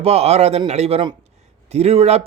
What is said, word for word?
ஆராதனை நடைபெறும். திருவிழா